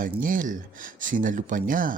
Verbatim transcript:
Daniel, sinalupa niya